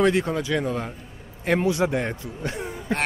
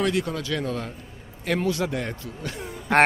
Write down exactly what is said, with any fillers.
Come dicono a Genova, è Musadetu.